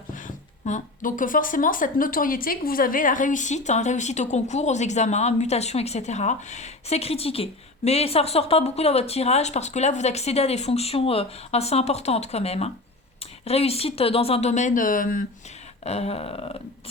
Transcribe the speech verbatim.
Hein. Donc forcément, cette notoriété que vous avez, la réussite, hein, réussite au concours, aux examens, mutation, et cetera, c'est critiqué. Mais ça ne ressort pas beaucoup dans votre tirage parce que là, vous accédez à des fonctions euh, assez importantes quand même. Hein. Réussite dans un domaine... Euh, euh,